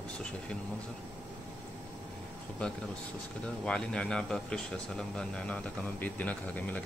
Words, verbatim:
بصوا شايفين المنظر، خد بقى كده بصوص كده وعليه نعناع بقى فريش. يا سلام بقى، النعناع ده كمان بيدي نكهة جميلة